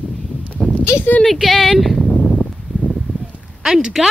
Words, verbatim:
Ethan again. And guys.